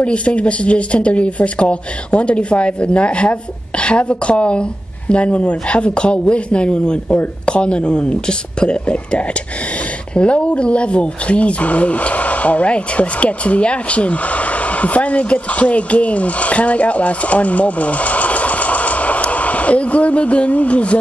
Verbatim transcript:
forty strange messages, ten thirty first call, one thirty-five not have have a call nine one one, have a call with nine one one, or call nine one one, just put it like that. Load level, please wait. Alright, let's get to the action. We finally get to play a game, kind of like Outlast, on mobile.